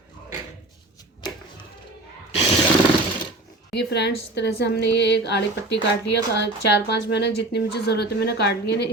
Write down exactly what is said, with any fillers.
ये फ्रेंड्स, इस तरह से हमने ये एक आड़ी पट्टी काट लिया। चार पांच मैंने जितनी मुझे ज़रूरत है मैंने काट लिए।